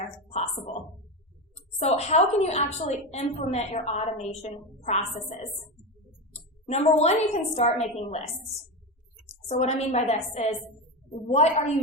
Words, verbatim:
as possible. So how can you actually implement your automation processes? Number one, you can start making lists. So what I mean by this is, what are you